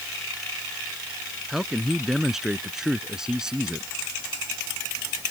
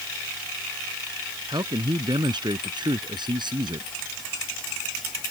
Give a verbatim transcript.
How can he demonstrate the truth as he sees it?